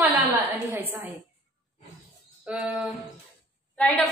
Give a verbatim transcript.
मला लिहायचं आहे. राईट